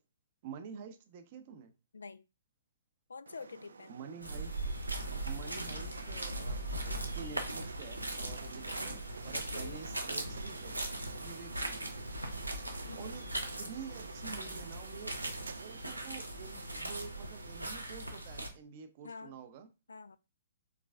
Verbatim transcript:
Money heist देखी है तुमने? नहीं, कौन से ओटीटी पे? मनी हाइस्ट मनी हाइस्ट की नेटफ्लिक्स पे है और एक चाइनीज वेब सीरीज है। और इतनी अच्छी मूवी है ना वो। वो मतलब एमबीए कोर्स होता है, एमबीए कोर्स सुना होगा। हाँ हाँ